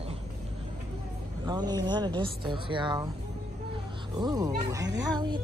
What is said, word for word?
I don't need none of this stuff, y'all. Ooh, have y'all